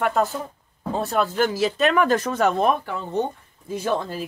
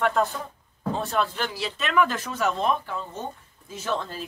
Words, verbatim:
Attention, on s'est rendu là, mais il y a tellement de choses à voir qu'en gros, déjà, on a les